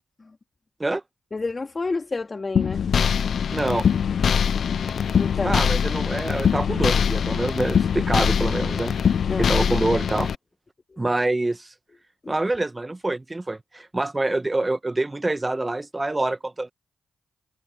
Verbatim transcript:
Hã? Mas ele não foi no seu também, né? Não. Então. Ah, mas ele, não, é, ele tava com dor, pelo menos é explicado, pelo menos, né? Uhum. Ele tava com dor e tal. Mas... Ah, beleza, mas não foi, enfim, não foi. Mas eu, eu, eu dei muita risada lá e a Elora contando